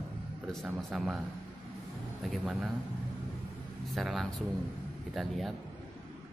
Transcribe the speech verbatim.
bersama-sama bagaimana secara langsung kita lihat